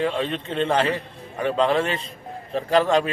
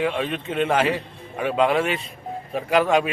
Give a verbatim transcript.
आयोजित केलेलं आहे आणि बांगलादेश सरकारचा आम्ही